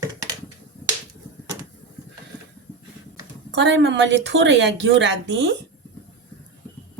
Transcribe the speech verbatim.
कराईमा मैले थोरै यहाँ घिउ राखिदिएँ।